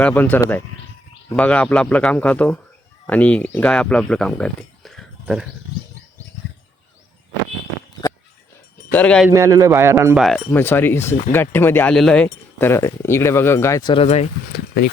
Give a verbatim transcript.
गाय पण चरत आहे. बघा आपलं आपलं काम खातो आणि गाय आपलं आपलं काम करते. तर तर गाईज मी आलेलो आहे बाहेर आणि बाहेर म्हणजे सॉरी गट्ट्यामध्ये आलेलो आहे. तर इकडे बघा गाय चरत आहे आणि